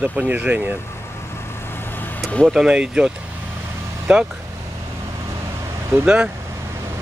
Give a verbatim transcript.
До понижения. Вот она идет так, туда.